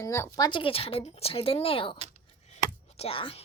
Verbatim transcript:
빠지게 잘, 잘 됐네요. 자.